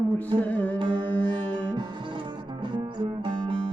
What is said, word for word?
Musa